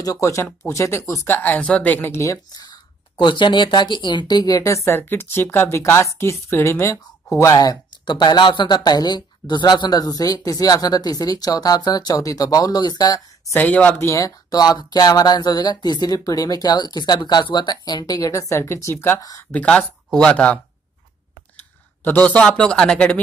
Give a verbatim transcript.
जो क्वेश्चन पूछे थे उसका आंसर देखने के लिए क्वेश्चन ये था कि इंटीग्रेटेड सर्किट चिप का विकास किस पीढ़ी में हुआ है। तो पहला ऑप्शन था पहली, दूसरा ऑप्शन था दूसरी, तीसरी ऑप्शन था तीसरी, चौथा ऑप्शन था चौथी। तो बहुत लोग इसका सही जवाब दिए हैं। तो आप क्या हमारा आंसर हो जाएगा, तीसरी पीढ़ी में क्या किसका विकास हुआ था, इंटीग्रेटेड सर्किट चिप का विकास हुआ था। तो दोस्तों आप लोग अनअकैडमी